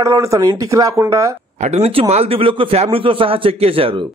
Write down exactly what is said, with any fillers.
తన ఇంటికి రాకుండా అటు నుంచి మాల్దీవులకు ఫ్యామిలీతో సహా చెక్కేశారు.